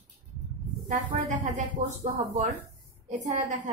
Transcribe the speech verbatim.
তারপরে দেখা যায় কোষ গহ্বর, এছাড়া দেখা